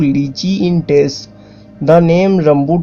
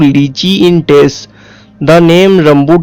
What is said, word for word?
Lychee in taste. The name rambutan